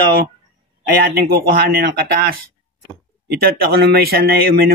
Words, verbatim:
ito ay ating kukuhanin ng katas. Ito't ako naman isa na uminom